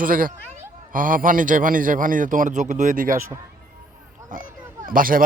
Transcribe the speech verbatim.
জায়গা হ্যাঁ হ্যাঁ পানি যায় পানি যায় পানি যায় তোমার যোগ দুই দিকে আসো বাসায়